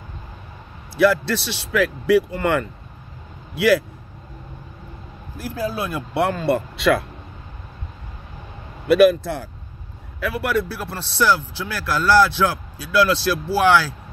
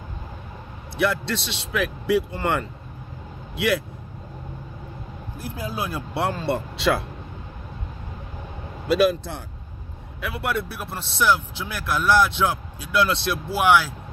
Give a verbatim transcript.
You disrespect big woman. Yeah. Leave me alone, you bamba. Cha. Me don't talk. Everybody big up on yourself. Jamaica, large up. You don't know, say boy.